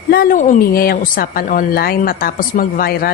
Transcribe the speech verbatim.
Lalong umingay ang usapan online matapos mag-viral